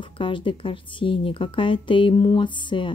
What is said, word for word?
в каждой картине, какая-то эмоция.